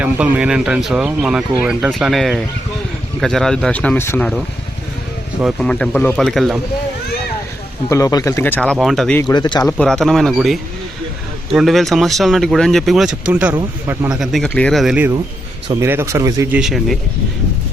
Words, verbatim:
Temple main entrance మనకు ఎంట్రన్స్లోనే గజరాజు దర్శనం ఇస్తున్నాడు. సో ఇప్పుడు మన టెంపుల్ లోపలికి వెళ్దాం. టెంపుల్ లోపలికి వెళ్తే ఇంకా చాలా బాగుంటుంది. ఈ గుడి అయితే చాలా పురాతనమైన గుడి, రెండు వేల సంవత్సరాల నాటి గుడి అని చెప్పి కూడా చెప్తుంటారు. బట్ మనకంతా ఇంకా క్లియర్గా తెలియదు. సో మీరైతే ఒకసారి విజిట్ చేసేయండి.